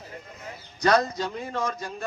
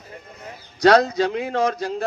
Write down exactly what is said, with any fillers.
जल, जमीन और जंगल